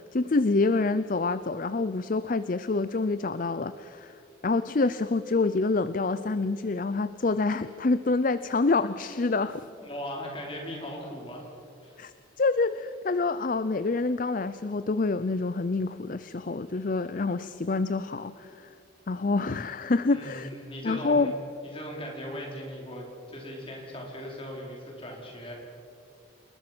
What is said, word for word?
就自己一个人走啊走，然后午休快结束了，终于找到了。然后去的时候只有一个冷掉的三明治，然后他坐在他是蹲在墙角吃的。哇，他感觉命好苦啊！就是他说哦，每个人刚来的时候都会有那种很命苦的时候，就说让我习惯就好。然后，你这种你这种感觉我也经历过，就是以前小学的时候有一次转学，